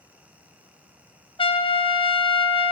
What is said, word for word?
(no speech)